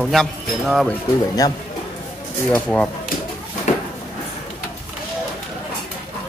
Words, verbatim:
lăm đến bảy tư bảy lăm thì phù hợp.